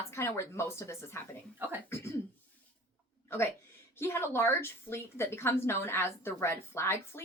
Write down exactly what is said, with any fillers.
That's kind of where most of this is happening. Okay. Okay. He had a large fleet that becomes known as the Red Flag Fleet.